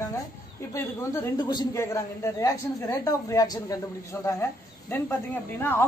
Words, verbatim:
இப்போ இதுக்கு வந்து ரெண்டு क्वेश्चन கேக்குறாங்க. இந்த ரியாக்ஷனுக்கு ரேட் ஆஃப் ரியாக்ஷன் கண்டுபிடிக்க சொல்றாங்க. தென் பாத்தீங்க அப்படினா